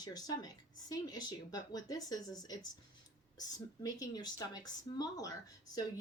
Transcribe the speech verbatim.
your stomach. Same issue, but what this is, is it's making your stomach smaller so